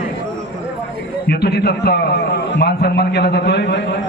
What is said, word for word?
यथोचित मान सन्मान केला जातोय।